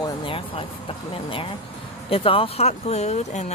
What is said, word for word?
in there, so I stuck them in there. It's all hot glued, and